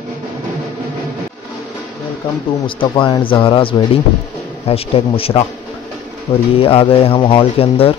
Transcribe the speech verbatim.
Welcome to Mustafa and ज़हरा's wedding hashtag मुशरा। और ये आ गए हम हॉल के अंदर।